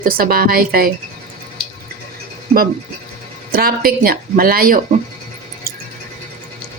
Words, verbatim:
Ito sa bahay kay traffic nga malayo.